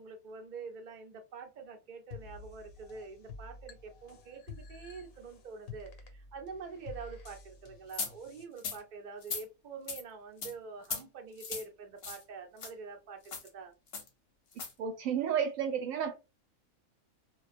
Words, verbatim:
உங்களுக்கு வந்து இதெல்லாம் இந்த பாட்டு நான் கேட்ட ஞாபகம் இருக்குது. இந்த பாட்டு எனக்கு எப்பவும் கேட்டுக்கிட்டே இருக்கணும்னு தோணுது. அந்த மாதிரி ஏதாவது பாட்டு இருக்குதுங்களா? ஒரே ஒரு பாட்டு ஏதாவது எப்பவுமே நான் வந்து ஹம் பண்ணிக்கிட்டே இருப்பேன் இந்த பாட்ட. அந்த மாதிரி ஏதாவது பாட்டு இருக்குதா? இப்போ சின்ன வயசுலன்னு கேட்டீங்கன்னா, நான்